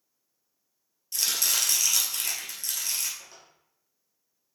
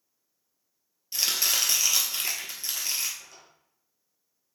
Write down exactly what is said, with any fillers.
(no speech)